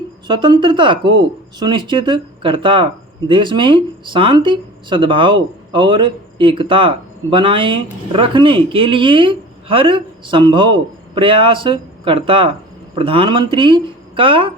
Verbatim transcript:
स्वतंत्रता को सुनिश्चित करता देश में शांति, सद्भाव और एकता बनाए रखने के लिए हर संभव प्रयास करता। प्रधानमंत्री का